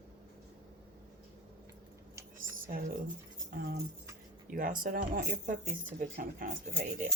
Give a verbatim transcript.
So, um, you also don't want your puppies to become constipated.